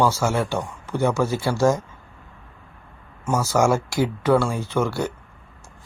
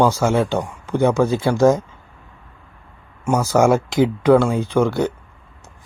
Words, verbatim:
മസാല കേട്ടോ. പുതിയാപ്പിള ചിക്കനത്തെ മസാല കിട്ടുകയാണ് നെയ്ച്ചോർക്ക്.